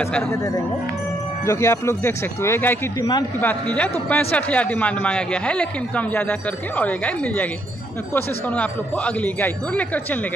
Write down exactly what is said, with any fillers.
दे देंगे, जो कि आप लोग देख सकते हो। ये गाय की डिमांड की बात की जाए तो पैंसठ हज़ार डिमांड मांगा गया है, लेकिन कम ज़्यादा करके और ये गाय मिल जाएगी। मैं कोशिश करूँगा आप लोग को अगली गाय को लेकर चलने का।